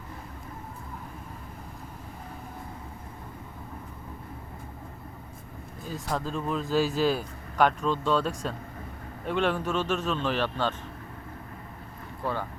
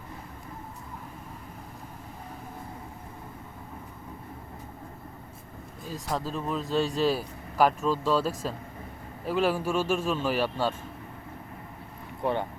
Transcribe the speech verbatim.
এই ছাদের উপর যে এই যে কাঠ রোদ দেওয়া দেখছেন, এগুলো কিন্তু রোদের জন্যই আপনার করা।